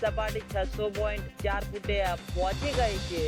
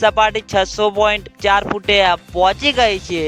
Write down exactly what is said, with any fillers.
સપાટી છસો પોઈન્ટ ચાર ફૂટે પહોંચી ગઈ છે.